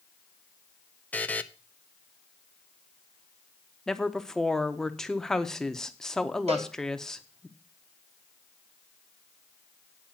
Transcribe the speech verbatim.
Never before were two houses so illustrious.